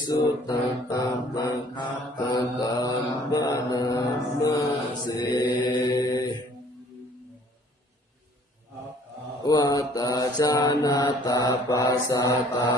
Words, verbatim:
สุตัตตมังคัปปะกัมมะนามาเสวัตตาจานาตาปัสสะตา